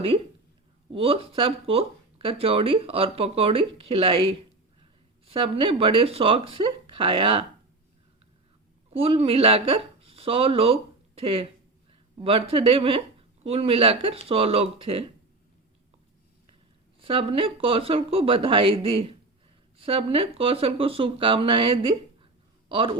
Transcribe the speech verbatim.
वो सबको कचौड़ी और पकौड़ी खिलाई। सबने बड़े शौक से खाया। कुल मिलाकर सौ लोग थे। बर्थडे में कुल मिलाकर सौ लोग थे। सबने कौशल को बधाई दी। सबने कौशल को शुभकामनाएं दी और